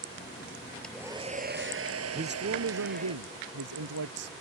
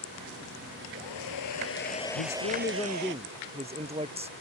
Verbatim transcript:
His form is ungainly, his intellect